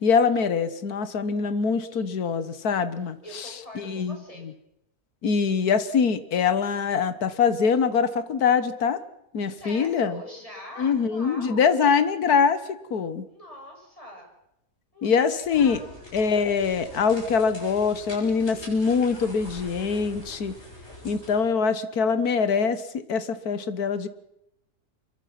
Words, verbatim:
E ela merece. Nossa, é uma menina muito estudiosa, sabe? Ma? Eu concordo com E, você. e assim, ela tá fazendo agora faculdade, tá? Minha Sério? filha? Já? Uhum, de Uau! design gráfico. Nossa! E Muito assim, legal. é algo que ela gosta, é uma menina assim muito obediente. Então eu acho que ela merece essa festa dela de